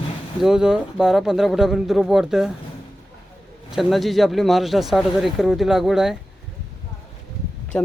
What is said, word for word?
जवळजवळ बारा पंधरा फुटापर्यंत रोप वाढतं. चंदनाची जी आपली महाराष्ट्रात साठ हजार एकरवरती लागवड आहे.